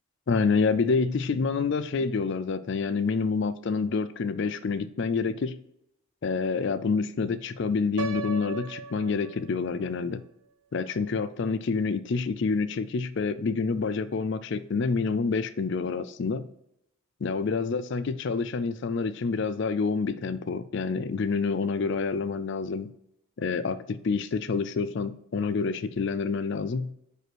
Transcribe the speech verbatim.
Aynen ya, bir de itiş idmanında şey diyorlar zaten, yani minimum haftanın dört günü beş günü gitmen gerekir. Ee, ya bunun üstüne de çıkabildiğin durumlarda çıkman gerekir diyorlar genelde. Ya çünkü haftanın iki günü itiş, iki günü çekiş ve bir günü bacak olmak şeklinde minimum beş gün diyorlar aslında. Ya o biraz daha sanki çalışan insanlar için biraz daha yoğun bir tempo. Yani gününü ona göre ayarlaman lazım. Ee, aktif bir işte çalışıyorsan ona göre şekillendirmen lazım.